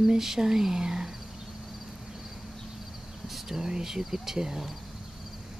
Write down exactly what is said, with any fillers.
Miss Cheyenne. The stories you could tell.